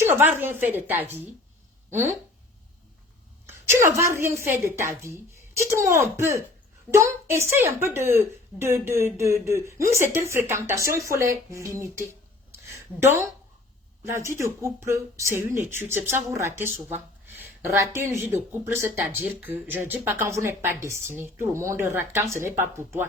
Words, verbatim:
Tu ne vas rien faire de ta vie. Hein? Tu ne vas rien faire de ta vie. Dites-moi un peu. Donc, essaye un peu de... de, de, de, de même certaines fréquentations, il faut les limiter. Donc, la vie de couple, c'est une étude. C'est pour ça que vous ratez souvent. Rater une vie de couple, c'est-à-dire que, je ne dis pas quand vous n'êtes pas destiné. Tout le monde rate quand ce n'est pas pour toi.